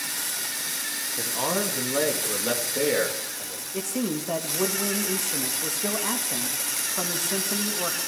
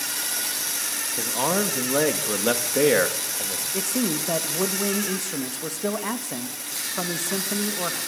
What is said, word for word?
His arms and legs were left bare. It seems that woodwind instruments were still absent from his symphony or